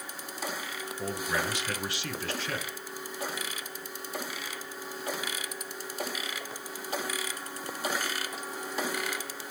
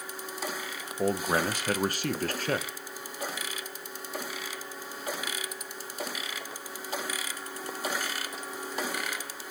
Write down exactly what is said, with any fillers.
Old Grannis had received his check.